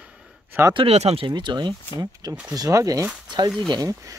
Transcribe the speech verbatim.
사투리가 참 재밌죠. 응? 좀 구수하게 찰지게